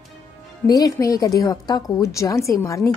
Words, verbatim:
मेरठ में एक अधिवक्ता को जान से मारने